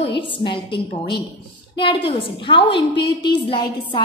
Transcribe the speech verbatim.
its melting point. Now, അടുത്ത question. How impurities like